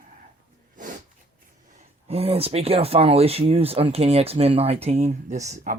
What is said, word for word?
And speaking of final issues, Uncanny X-Men nineteen, this I